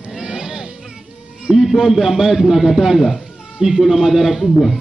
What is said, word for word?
Hii pombe ambayo tunakataza iko na madhara kubwa.